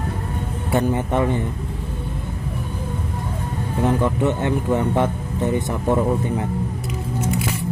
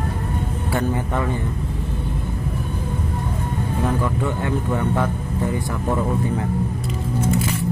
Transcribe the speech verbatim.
gunmetalnya dengan kode M dua puluh empat dari Sapporo Ultimate.